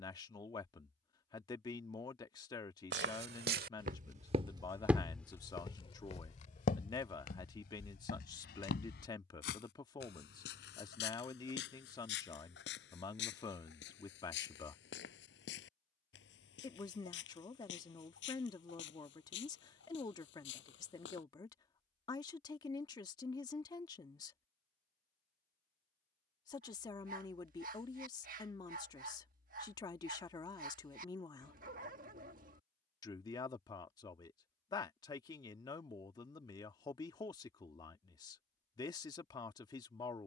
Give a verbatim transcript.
national weapon, had there been more dexterity shown in its management than by the hands of Sergeant Troy, and never had he been in such splendid temper for the performance as now in the evening sunshine among the ferns with Bathsheba. It was natural that as an old friend of Lord Warburton's, an older friend that is than Gilbert, I should take an interest in his intentions. Such a ceremony would be odious and monstrous. She tried to shut her eyes to it meanwhile. Drew the other parts of it, that taking in no more than the mere hobby-horsical likeness. This is a part of his moral